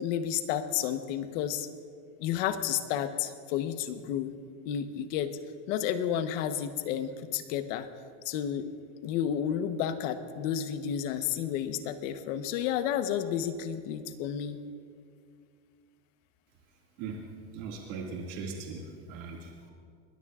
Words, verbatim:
maybe start something, because you have to start for you to grow. You, you get, not everyone has it um, put together. So you will look back at those videos and see where you started from. So yeah, that's just basically it for me. That was quite interesting. And